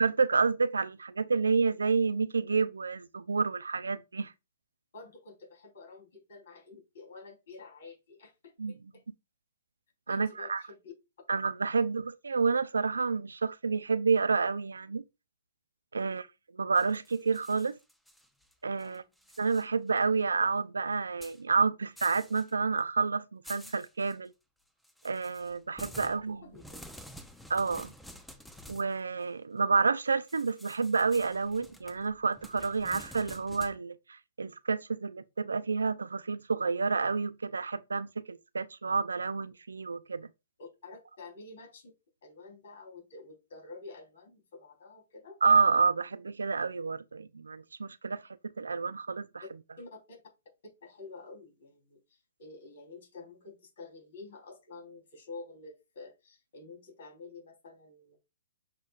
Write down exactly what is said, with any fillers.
افتكرتك قصدك على الحاجات اللي هي زي ميكي جيب والزهور والحاجات دي. برضه كنت باحب أقراهم جدًا مع إني ك وأنا كبيرة عادي يعني. أنا أنتِ بقى بتحبي إيه أكتر؟ أنا باحب بُصّي، هو أنا بصراحة مش شخص بيحب يقرا أوي يعني، آآ إمم. ما باقراش كتير خالص، آآ آه. بس أنا باحب أوي أقعد بقى يعني أقعد بالساعات مثلًا أخلّص مسلسل كامل، آآ باحب أوي آه، وما باعرفش أرسم بس باحب أوي ألوِّن، يعني أنا في وقت فراغي عارفة اللي هو ال الsketches اللي بتبقى فيها تفاصيل صغيّرة أوي وكده، أحب أمسك الsketch وأقعد ألوِّن فيه وكده. وبتعرفي تعملي matching في الألوان بقى وت وتدرّبي ألوان في بعضها وكده؟ آه، آه، باحب كده أوي برضه، يعني ما عنديش مشكلة في حتّة الألوان خالص بس دي باحبها. موهبة على فكرة حلوة أوي، يعني آآ يعني أنتِ كان ممكن تستغلّيها أصلًا في شغل، في إن أنتِ تعملي مثلًا